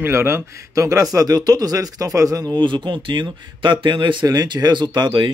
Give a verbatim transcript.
melhorando. Então, graças a Deus, todos eles que estão fazendo uso contínuo, tá tendo excelente resultado aí.